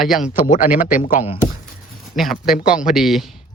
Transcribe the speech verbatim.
อย่างสมมุติอันนี้มันเต็มกล่องนี่ครับเต็มกล่องพอดี